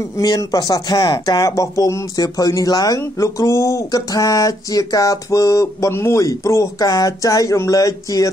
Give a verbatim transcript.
miền Prasatha ca bọc bomเสียเพยนิล้างลูกครูกระทาเจียกาเทอร์บอลมุยปลัวกาใจรำเลยเจีย